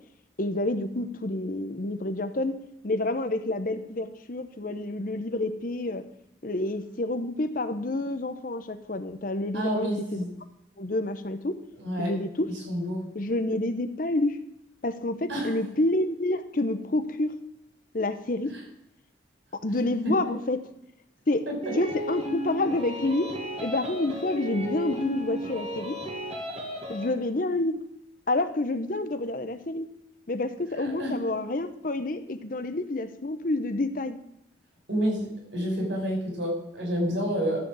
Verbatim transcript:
Et ils avaient du coup tous les livres Bridgerton, mais vraiment avec la belle couverture, tu vois, le, le livre épais. euh, et c'est regroupé par deux enfants à chaque fois. Donc, tu as le livre Ah un oui, qui fait deux, machin et tout. Je les ai ouais, ils tous. sont beaux. Je ne les ai pas lus. Parce qu'en fait, le plaisir que me procure la série, de les voir en fait, c'est, tu vois, c'est incomparable avec le livre. Et par contre, une fois que j'ai bien binge-watché la série, je vais lire le livre. Alors que je viens de regarder la série. Mais parce que ça, au moins, ça m'aura rien spoilé et que dans les livres, il y a souvent plus de détails. Oui, je fais pareil que toi. J'aime bien. euh,